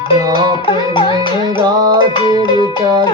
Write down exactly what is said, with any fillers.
রাতের